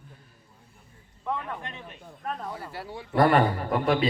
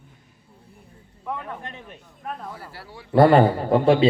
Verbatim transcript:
ના ના તમ તો